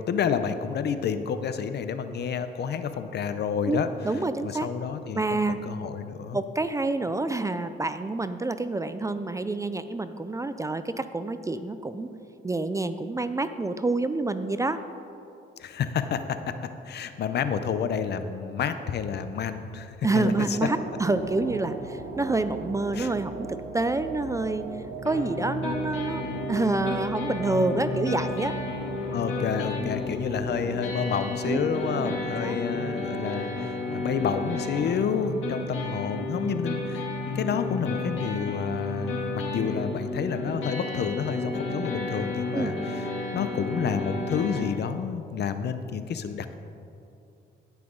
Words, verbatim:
Tính ra là bạn cũng đã đi tìm cô ca sĩ này để mà nghe cổ hát ở phòng trà rồi Ừm, đó, đúng rồi, chính mà xác. sau đó thì không Mà có cơ hội nữa. một cái hay nữa là bạn của mình, tức là cái người bạn thân mà hay đi nghe nhạc với mình cũng nói là "Trời ơi, cái cách cổ nói chuyện nó cũng nhẹ nhàng, cũng man mát mùa thu giống như mình vậy đó." Man mát mùa thu ở đây là mát hay là man hay Ừ, là man sao? mát, ừ, kiểu như là, nó hơi mộng mơ, nó hơi hổng thực tế, nó hơi có gì đó nó nó nó, ờ, hổng bình thường á, kiểu vậy á. Ô kê, ô kê, kiểu như là, hơi hơi mơ mộng xíu, đúng hông? Hơi, ơ, gọi là, à, bay bổng xíu trong tâm hồn. Hông, nhưng mình cái đó cũng là một cái điều, à, mặc dù là bạn thấy là nó hơi bất thường, nó hơi giống không giống người bình thường, nhưng mà Ừm. nó cũng là một thứ gì đó làm nên những cái sự đặc